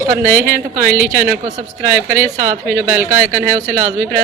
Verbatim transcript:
पर नए हैं तो काइंडली चैनल को सब्सक्राइब करें, साथ में जो बेल का आइकन है उसे लाजमी प्रेस